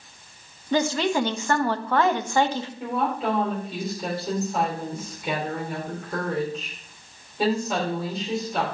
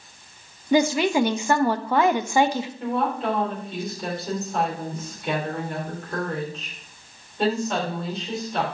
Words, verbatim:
This reasoning somewhat quieted Psyche. She walked on a few steps in silence, gathering up her courage. Then suddenly she stopped.